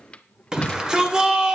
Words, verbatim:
Come on!